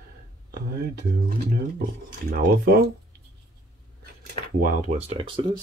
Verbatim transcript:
I don't know. Malifaux? Wild West Exodus?